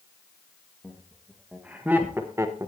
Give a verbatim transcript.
(no speech)